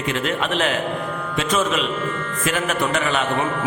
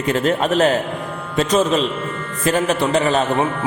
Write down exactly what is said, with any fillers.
இருக்கிறது. அதில் பெற்றோர்கள் சிறந்த தொண்டர்களாகவும்